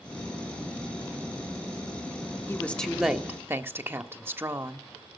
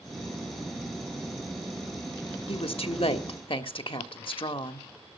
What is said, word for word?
He was too late, thanks to Captain Strawn.